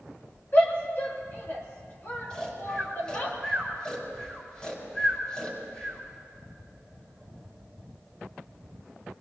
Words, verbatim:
(no speech)